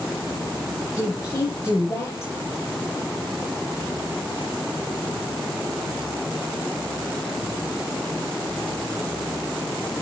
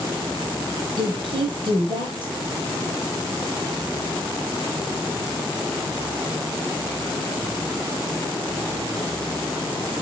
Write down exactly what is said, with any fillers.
Did Keith do that?